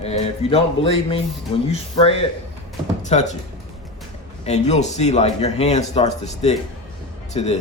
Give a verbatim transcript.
And if you don't believe me, when you spray it, touch it. And you'll see like your hand starts to stick to this.